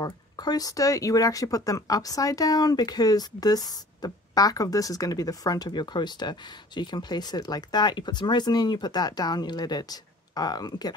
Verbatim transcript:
coaster, you would actually put them upside down because this, the back of this is going to be the front of your coaster. So you can place it like that. You put some resin in, you put that down, you let it um, get